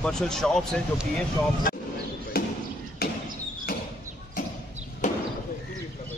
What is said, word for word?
commercial shops हैं जो कि ये शॉप्स